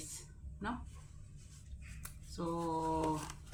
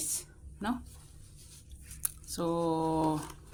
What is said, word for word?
no? So